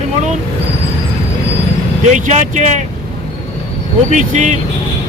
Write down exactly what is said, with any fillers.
म्हणून देशाचे ओबीसी